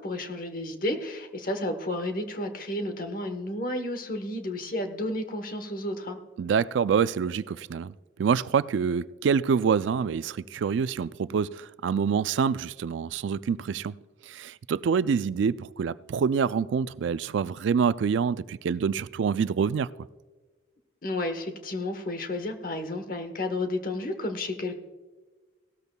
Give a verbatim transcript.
pour échanger des idées. Et ça, ça va pouvoir aider, tu vois, à créer notamment un noyau solide et aussi à donner confiance aux autres, hein. D'accord, bah, ouais, c'est logique au final, hein. Puis moi, je crois que quelques voisins, bah, ils seraient curieux si on propose un moment simple, justement, sans aucune pression. Et toi, tu aurais des idées pour que la première rencontre, bah, elle soit vraiment accueillante et puis qu'elle donne surtout envie de revenir, quoi? Ouais, effectivement, faut y choisir par exemple un cadre détendu comme chez quelqu'un